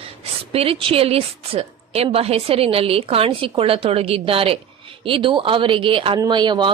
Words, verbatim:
ಸ್ಪಿರಿಚುಯಲಿಸ್ಟ್ಸ್ ಎಂಬ ಹೆಸರಿನಲ್ಲಿ ಕಾಣಿಸಿಕೊಳ್ಳತೊಡಗಿದ್ದಾರೆ. ಇದು ಅವರಿಗೆ ಅನ್ವಯವಾಗುತ್ತದೆ.